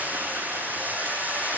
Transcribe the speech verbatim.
(no speech)